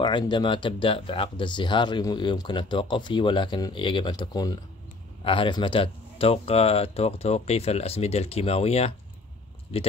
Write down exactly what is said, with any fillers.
وعندما تبدأ بعقد الزهار يمكن التوقف فيه، ولكن يجب أن تكون عارف متى توقف توقيف الأسمدة الكيماوية